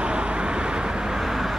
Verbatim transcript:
(no speech)